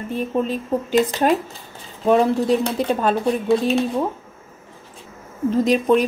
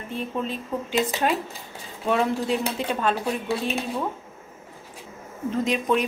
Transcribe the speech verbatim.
দিয়ে করলে খুব টেস্ট হয়। গরম দুধের মধ্যে এটা ভালো করে গলিয়ে নিব। দুধের পরি